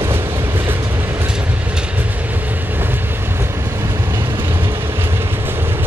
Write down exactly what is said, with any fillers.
(no speech)